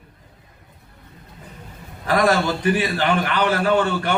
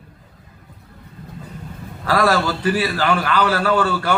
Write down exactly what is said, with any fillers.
அதனால அவனுக்கு ஆவலைன்னா ஒரு